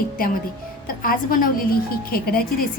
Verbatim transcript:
साहित्यामध्ये. तर आज बनवलेली ही खेकड्याची रेसिपी